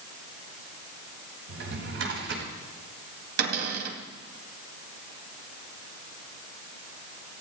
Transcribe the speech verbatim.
(no speech)